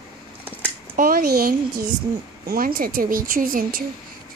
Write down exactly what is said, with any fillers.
All the entities wanted to be chosen to